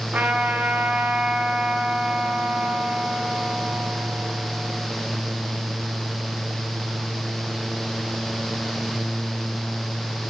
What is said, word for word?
(no speech)